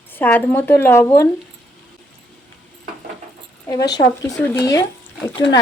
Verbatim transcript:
স্বাদ মতো লবণ। এবার সব কিছু দিয়ে একটু